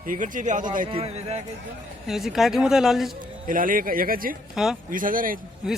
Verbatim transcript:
इकडची बी आदत आहे ती. याची काय किंमत आहे लालीची? हे लाली एकाची हा वीस हजार आहेत. वीस